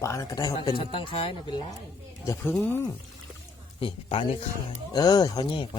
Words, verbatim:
ปลาก็ได้เขาเป็นตั้งคล้ายนะเป็นร้ายอย่าพึ่งนี่ปลานี่คล้ายเออเขาแยก